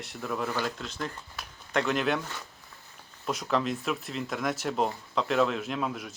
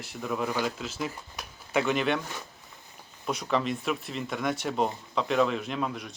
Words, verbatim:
Jeszcze do rowerów elektrycznych. Tego nie wiem. Poszukam w instrukcji w internecie, bo papierowe już nie mam, wyrzuciłem.